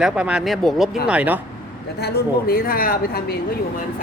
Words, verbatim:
แล้วประมาณเนี้ยบวกลบนิดหน่อยเนาะแต่ถ้ารุ่นพวกนี้ถ้าไปทำเองก็อยู่ประมาณ